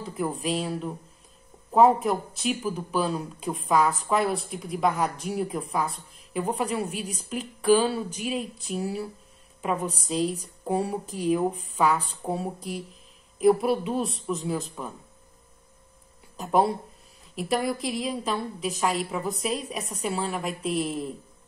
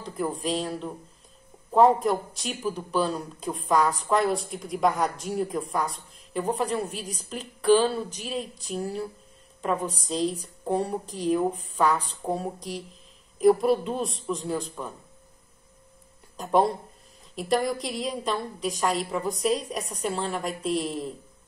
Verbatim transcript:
que eu vendo, qual que é o tipo do pano que eu faço, qual é o tipo de barradinho que eu faço. Eu vou fazer um vídeo explicando direitinho para vocês como que eu faço, como que eu produzo os meus panos, tá bom? Então, eu queria, então, deixar aí para vocês. Essa semana vai ter